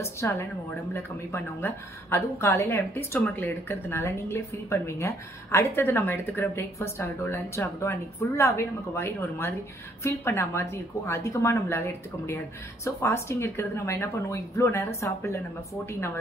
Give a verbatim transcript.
கொலஸ்ட்ராலை நம்ம உடம்புல கம்மி பண்ணவங்க, அதுவும் காலையில எம்டி ஸ்டொமக்ல எடுக்கிறதுனால நீங்களே ஃபீல் பண்ணுவீங்க. அடுத்தது நம்ம எடுத்துக்கிற பிரேக்ஃபாஸ்ட் ஆகட்டும், லஞ்ச் ஆகட்டும், அன்னைக்கு ஃபுல்லாவே நமக்கு வயிறு ஒரு மாதிரி ஃபீல் பண்ண மாதிரி இருக்கும். அதிகமா நம்மளால எடுத்துக்க முடியாது. ஸோ ஃபாஸ்டிங் இருக்கிறது நம்ம என்ன பண்ணுவோம், இவ்வளோ நேரம் சாப்பிடல, நம்ம ஃபோர்டீன் ஹவர்ஸ்